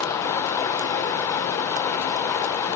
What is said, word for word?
(no speech)